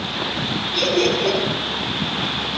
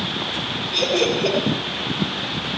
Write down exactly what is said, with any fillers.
(no speech)